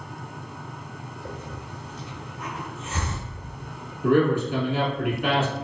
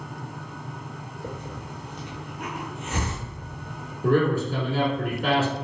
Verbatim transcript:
The river is coming up pretty fast.